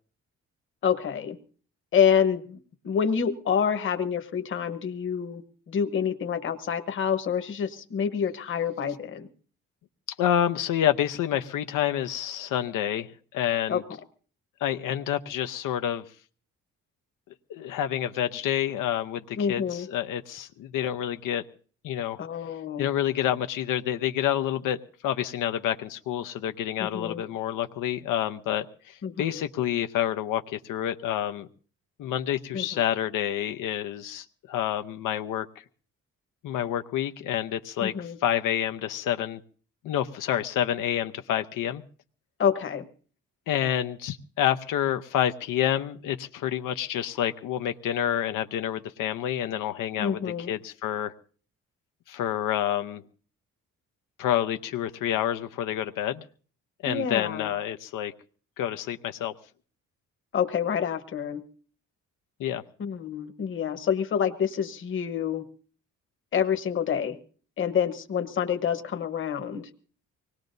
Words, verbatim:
Okay. And when you are having your free time, do you do anything like outside the house or is it just maybe you're tired by then? Um, so yeah, basically my free time is Sunday, and Okay. I end up just sort of having a veg day um, with the kids. Mhm. Uh, it's they don't really get you know they don't Oh. really get out much either. They they get out a little bit. Obviously now they're back in school, so they're getting out a little Mhm. bit more, luckily. Um, but Mhm. basically, if I were to walk you through it, um, Monday through Mhm. Saturday is um, my work my work week, and it's like Mhm. five a m to seven. No, f- sorry, seven a m to five p m. Okay. And after five p m, it's pretty much just like we'll make dinner and have dinner with the family, and then I'll hang out with the Mhm. kids for for um, probably two or three hours before they go to bed, and then Yeah. uh, it's like go to sleep myself. Okay, right after. Yeah. Mm, yeah. So you feel like this is you every single day. And then s- when Sunday does come around,